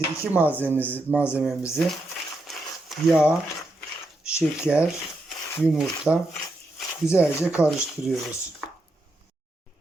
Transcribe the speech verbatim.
İki malzememizi, malzememizi yağ, şeker, yumurta güzelce karıştırıyoruz.